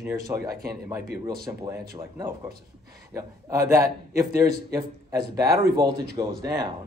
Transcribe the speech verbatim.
engineers tell you I can't. It might be a real simple answer, like no, of course. You know, uh, that if there's if as the battery voltage goes down,